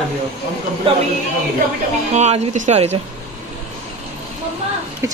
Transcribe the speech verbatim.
आज भी त्यस्तै हालेछ।